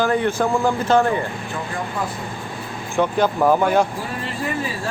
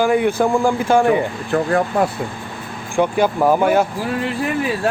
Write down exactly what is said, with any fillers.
Bir tane yiyorsan bundan bir tane ye. Çok yapmazsın. Çok yapma ama ya. Bunun üzerine